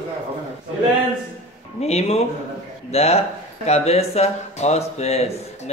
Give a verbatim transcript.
Silence. Mimo da cabeça aos pés.